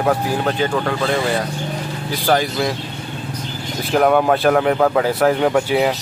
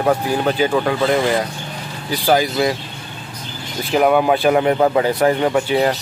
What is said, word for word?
मेरे पास तीन बच्चे टोटल पड़े हुए हैं इस साइज़ में। इसके अलावा माशाल्लाह मेरे पास बड़े साइज़ में बच्चे हैं।